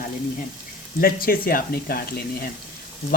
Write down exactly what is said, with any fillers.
लेनी है, लच्छे से आपने काट लेने हैं।